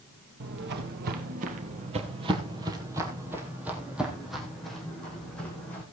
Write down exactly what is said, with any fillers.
(no speech)